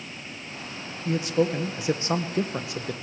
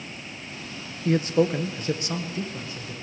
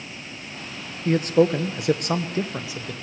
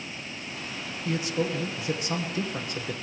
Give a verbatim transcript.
He had spoken as if some difference had been